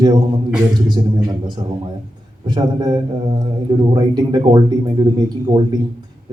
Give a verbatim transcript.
വിജയമാകുമെന്ന് വിചാരിച്ചൊരു സിനിമയൊന്നല്ല സർവമായ. പക്ഷെ അതിൻ്റെ അതിൻ്റെ ഒരു റൈറ്റിങ്ങിൻ്റെ ക്വാളിറ്റിയും അതിൻ്റെ ഒരു മേക്കിംഗ് ക്വാളിറ്റിയും